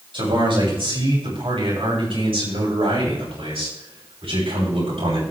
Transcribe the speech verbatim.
So far as I could see, the party had already gained some notoriety in the place, which had come to look upon the